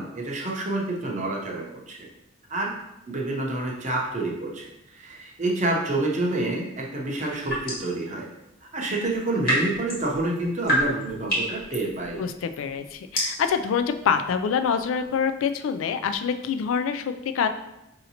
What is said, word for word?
এটা সবসময় কিন্তু নড়াচড়া করছে আর বিভিন্ন ধরনের চাপ তৈরি করছে। এই চাপ জমে জমে একটা বিশাল শক্তি তৈরি হয়, আর সেটা যখন ভেঙে পড়ে তখনই কিন্তু আমরা ভূমিকম্পটা টের পাই। বুঝতে পেরেছি। আচ্ছা, ধরুন যে পাতাগুলা নজরে পড়ার পেছনে আসলে কি ধরনের শক্তি কাজ